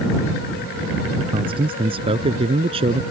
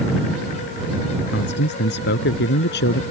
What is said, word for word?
For instance, then spoke of giving the children